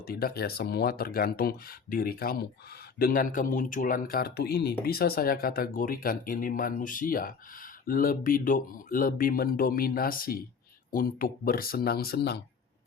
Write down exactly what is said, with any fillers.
tidak ya, semua tergantung diri kamu. Dengan kemunculan kartu ini bisa saya kategorikan ini manusia lebih do, lebih mendominasi untuk bersenang-senang.